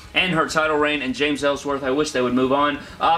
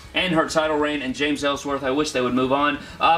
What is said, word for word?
and her title reign, and James Ellsworth, I wish they would move on. Uh,